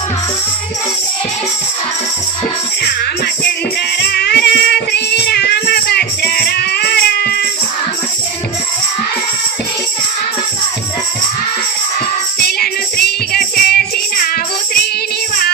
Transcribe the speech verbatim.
Ramchandra Rara Shri Ram Bhadra Rara Ramchandra Rara Shri Ram Bhadra Rara